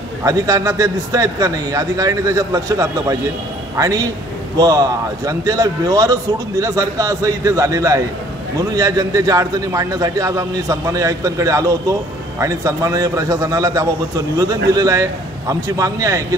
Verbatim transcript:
अधिकाऱ्यांना ते दिसत आहेत का नाही, अधिकाऱ्यांनी त्याच्यात लक्ष घातलं पाहिजे आणि जनतेला व्यवहारच सोडून दिल्यासारखं असं इथे झालेलं आहे। म्हणून या जनतेच्या अडचणी मांडण्यासाठी आज आम्ही सन्माननीय आयुक्तांकडे आलो होतो आणि सन्माननीय प्रशासनाला त्याबाबतचं निवेदन दिलेलं आहे। आमची मागणी आहे की